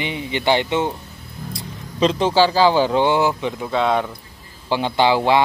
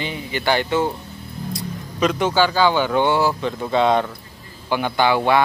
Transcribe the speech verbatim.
Ini kita itu bertukar cover, oh, bertukar pengetahuan.